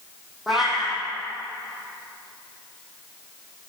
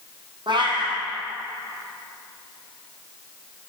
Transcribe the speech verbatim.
(no speech)